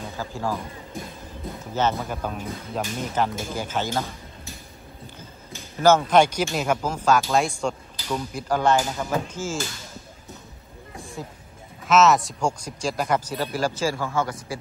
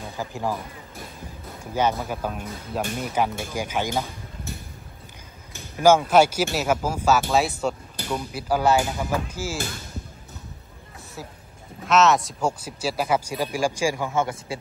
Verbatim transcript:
นะครับพี่น้องทุกอย่างมันก็ต้องย่อมมีกันได้แก้ไขเนาะพี่น้องถ่ายคลิปนี้ครับผมฝากไลฟ์สดกลุ่มปิดออนไลน์นะครับวันที่สิบห้า สิบหก สิบเจ็ดนะครับศิลปินรับเชิญของเฮาก็สิเป็น